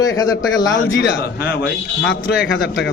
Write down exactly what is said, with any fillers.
এক হাজার টাকা লাল জিরা। হ্যাঁ ভাই, মাত্র এক হাজার টাকা।